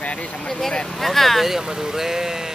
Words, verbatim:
Ferry sama Duren. Oh, Ferry sama Duren.